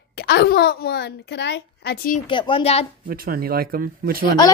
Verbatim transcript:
I want one. Could I actually get one, Dad? Which one? You like them? Which one?